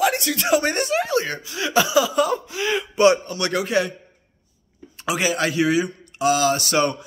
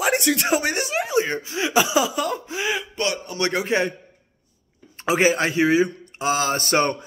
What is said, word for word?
why didn't you tell me this earlier? But I'm like, okay. Okay, I hear you. Uh, so